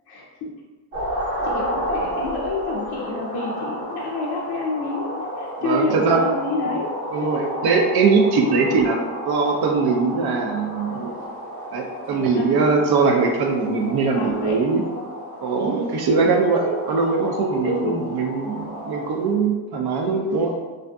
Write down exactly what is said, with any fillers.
Chị cũng phải xin lỗi chồng chị là vì chị cũng đã gây gắt với anh ấy. Chứ vâng, thật ra đúng rồi. Đấy, em nghĩ chỉ đấy chỉ là do tâm lý là đấy, tâm lý do là người thân của mình nên là mình thấy có cái sự gay gắt như vậy. Còn đâu mình cũng không mình mình mình cũng thoải mái thôi, đúng không?